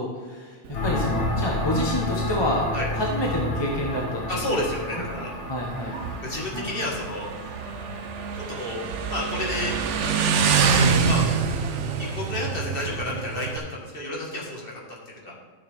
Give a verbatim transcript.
やっぱりそのじゃあご自身としてははい初めての経験だったんであすか？そうですよね。だからはいはい。自分的にはそのことをまあこれでまあ一国内だったら全然大丈夫かなみたいなラインだったんですけど、世の中的にはそうじゃなかったっていうか